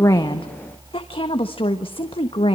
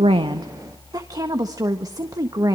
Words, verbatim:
Grand. That cannibal story was simply grand.